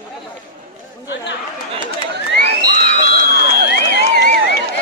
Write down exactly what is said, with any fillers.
(no speech)